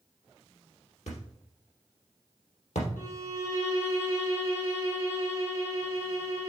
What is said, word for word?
(no speech)